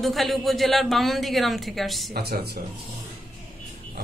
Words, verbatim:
দুখালী উপজেলার বামন্দি গ্রাম থেকে আসছি। আচ্ছা আচ্ছা।